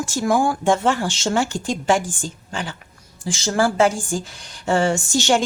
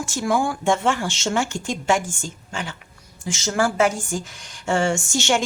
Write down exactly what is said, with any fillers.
sentiment d'avoir un chemin qui était balisé. Voilà, le chemin balisé. Euh, si j'allais